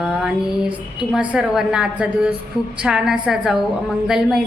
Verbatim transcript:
आणि तुम्हा सर्वांना आजचा दिवस खूप छान असा जाऊ, मंगलमय